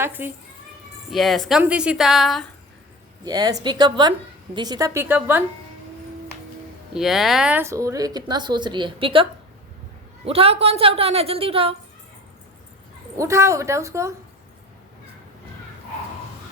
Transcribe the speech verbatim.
Taxi. Yes, come Dishita. Yes, pick up one. Dishita, pick up one. Yes, अरे कितना सोच रही है. Pick up. उठाओ, कौन सा उठाना है, जल्दी उठाओ. उठाओ बेटा उसको.